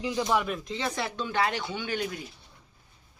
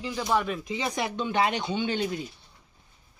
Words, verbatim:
কিনতে পারবেন, ঠিক আছে, একদম ডাইরেক্ট হোম ডেলিভারি।